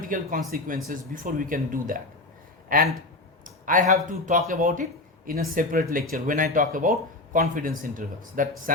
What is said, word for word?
practical consequences before we can do that, and I have to talk about it in a separate lecture when I talk about confidence intervals. That